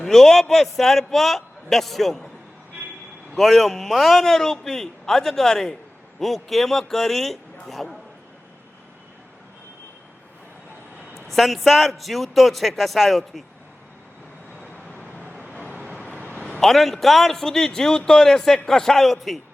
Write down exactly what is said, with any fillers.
લોભ સર્પ ડસ્યો, ગળ્યો માન રૂપી અજગરે, હું કેમ કરી જાઉં. સંસાર જીવતો છે કસાયોથી, અનંતકાળ સુધી જીવતો રહેશે કસાયોથી.